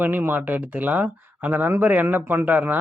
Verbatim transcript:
பண்ணி மாட்டை எடுத்துக்கலாம். அந்த நண்பர் என்ன பண்ணுறாருன்னா